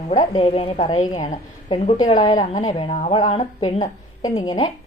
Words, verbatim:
കൂടെ ദേവയാനി പറയുകയാണ്. പെൺകുട്ടികളായാലും അങ്ങനെ വേണം, അവളാണ് പെണ്ണ് എന്നിങ്ങനെ